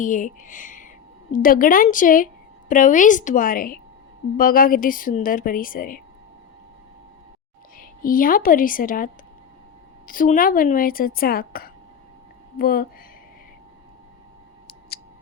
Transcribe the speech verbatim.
दगडांचे प्रवेशद्वार आहे. बघा किती सुंदर परिसर आहे. ह्या परिसरात चुना बनवायचं चाक व